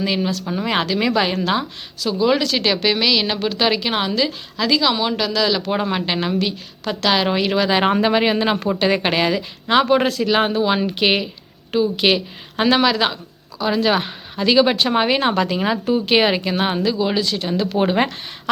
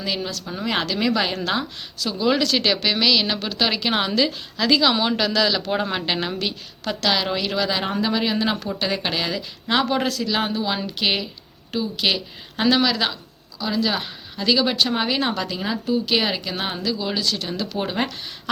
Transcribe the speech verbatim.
வந்து இன்வெஸ்ட் பண்ணுவேன், அதுவுமே பயம்தான். ஸோ கோல்டு சீட் எப்பயுமே என்னை பொறுத்த வரைக்கும் நான் வந்து அதிக அமௌண்ட் வந்து அதில் போட மாட்டேன். நம்பி பத்தாயிரம் இருபதாயிரம் அந்த மாதிரி வந்து நான் போட்டதே கிடையாது. நான் போடுற சீட்லாம் வந்து ஒன் கே டூ கே அந்த மாதிரி தான். குறைஞ்ச அதிகபட்சமாகவே நான் பார்த்தீங்கன்னா டூ கே வரைக்கும் தான் வந்து கோல்டு சீட் வந்து போடுவேன்.